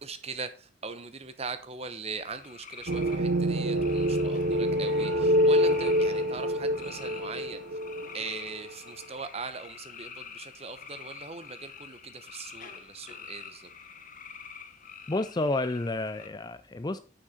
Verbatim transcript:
مشكلة أو المدير بتاعك هو اللي عنده مشكلة شوية في الحتّة ديّة ومش مقدّرك أوي، والّا أنت يعني تعرف حد مثلًا معيّن آآ في مستوى أعلى أو مثلًا بيقبض بشكل أفضل، والّا هو المجال كلّه كده في السوق، والّا السوق إيه بالضبط؟ بُص، هو ال يع بُص